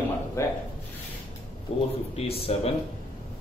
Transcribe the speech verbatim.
ಮಾಡಿದ್ರೆ two fifty seven